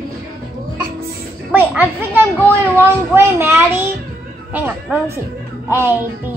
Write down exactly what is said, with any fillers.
Wait, I think I'm going the wrong way, Maddie. Hang on, let me see. A, B,